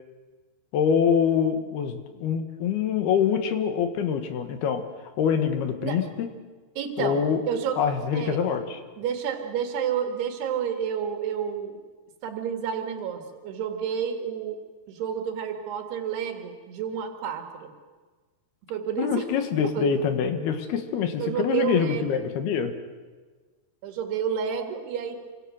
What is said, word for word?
ou os, um, um, ou último ou penúltimo. Então, ou o Enigma do Príncipe, então, ou eu jogo, As Relíquias é, da Morte. Deixa, deixa, eu, deixa eu, eu, eu estabilizar aí o negócio. Eu joguei o jogo do Harry Potter Lego, de um a quatro. Foi por isso. Ah, eu esqueço desse daí também. Eu esqueço totalmente desse, porque eu não joguei jogo de Lego, sabia? Eu joguei o Lego e aí